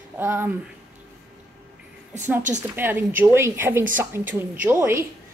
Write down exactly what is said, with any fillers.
Um, it's not just about enjoying, having something to enjoy.